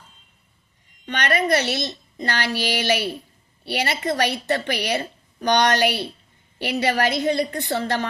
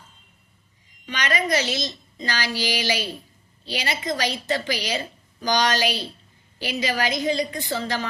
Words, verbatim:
மரங்களில் நான் ஏழை, எனக்கு வைத்த பெயர் வாழை என்ற வரிகளுக்கு சொந்தமான